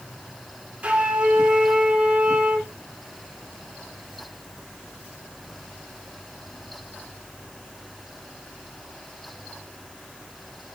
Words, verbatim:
(no speech)